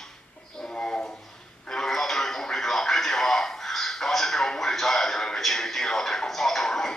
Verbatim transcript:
o iluminatorului public la Câteva, ca să pe o uliță aia de lângă cimitir au trecut patru luni.